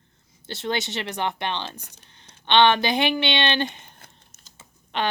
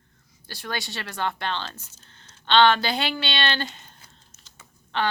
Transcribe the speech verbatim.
This relationship is off balanced. Um, the Hangman